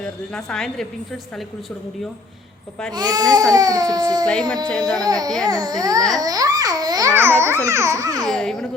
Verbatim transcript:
நான் சாயந்தரம் எப்படிங்க ஃப்ரெண்ட்ஸ் தலை குளிச்சு விட முடியும்? இப்போ பாரு ஏற்கனவே சளி பிடிச்சிருச்சு, கிளைமேட் சேஞ்ச் ஆனங்காட்டியா என்னன்னு தெரியல. மாமாவுக்கும் சளி பிடிச்சிருக்கு, இவனுக்கும்